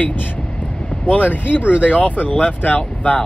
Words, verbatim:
H. Well, in Hebrew, they often left out vowels.